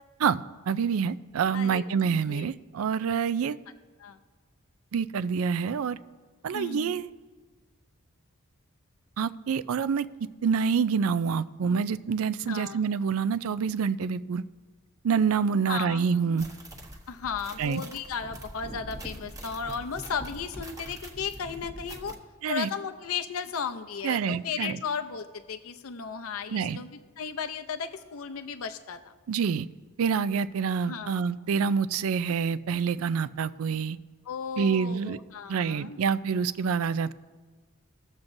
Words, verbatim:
हाँ, अभी भी है अ, अरे मायके में है ओके। मेरे और अ, ये अच्छा। भी कर दिया है और मतलब हुँ, ये हुँ। आपके और अब मैं कितना ही गिनाऊँ आपको, मैं जित जैसे जैसे हाँ, मैंने बोला ना चौबीस घंटे भी पूरे नन्ना मुन्ना हाँ। राही हूँ, हाँ, वो राइट, भी गाना बहुत ज़्यादा फ़ेमस था और ऑलमोस्ट सभी सुनते थे क्योंकि कहीं न कहीं वो करेक्ट, थोड़ा-सा मोटिवेशनल सॉन्ग भी है, तो करेक्ट, पेरेंट्स करेक्ट, और बोलते थे कि सुनो, हाँ, ये राइट। सुनो क्योंकि कई बार ये होता था कि स्कूल में भी बजता था। जी, फिर आ गया तेरा हाँ। अ, तेरा मुझसे है पहले का नाता कोई, फिर ओह! हाँ। राइट या फिर उसके बाद आ जाता